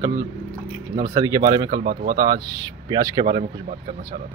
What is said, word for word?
कल नर्सरी के बारे में कल बात हुआ था, आज प्याज के बारे में कुछ बात करना चाह रहा था।